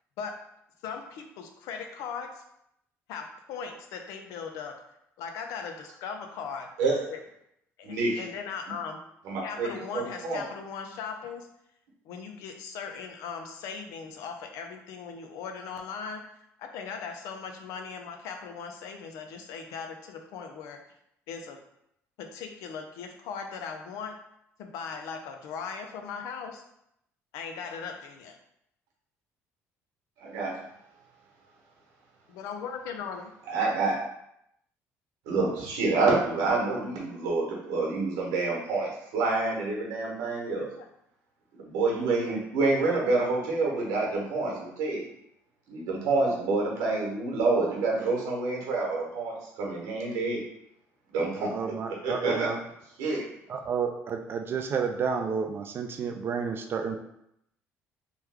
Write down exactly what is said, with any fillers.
But some people's credit cards have points that they build up. Like I got a Discover card, and, and then I um Capital One has Capital One Shoppings. When you get certain um savings off of everything when you ordering online, I think I got so much money in my Capital One savings. I just ain't got it to the point where there's a particular gift card that I want to buy, like a dryer for my house. I ain't got it up there yet, I got you. but I'm working on it. I got you. Look, shit, I do. I know you need the Lord to uh, use them damn points flying and every damn thing else. Yeah. Boy, you ain't you ain't rent a better hotel without them points. I tell you, need them points, boy. Them things, ooh, Lord, you got to go somewhere and travel. The points come in handy. Them points. Uh, uh, shit. Uh, I, I just had to download. My sentient brain is starting